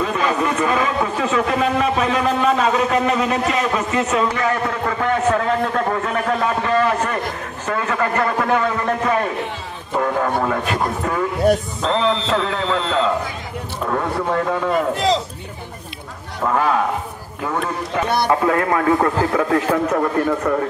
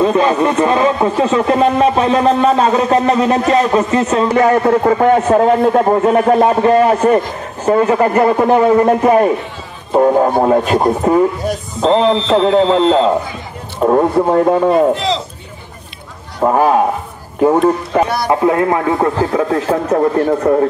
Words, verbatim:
सर्व कुस्ती शौकीनांना पैलवानांना नागरिकांना विनंती आहे, कुस्ती संपली आहे तरी कृपया सर्वांनी त्या भोजनाचा लाभ घ्यावा असे संयोजकांच्या वतीने विनंती आहे। सोळा मुलाची कुस्ती दोन सगळे मल्ल रोज मैदान पहा केवढी आपलं हे मांडवी कुस्ती प्रतिष्ठानच्या वतीनं सहर्ष